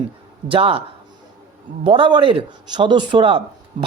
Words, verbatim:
যা বরাবরের সদস্যরা